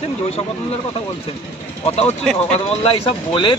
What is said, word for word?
যে ওই শওকত মোল্লার কথা বলছেন, কথা হচ্ছে শওকত মোল্লা এইসব বলে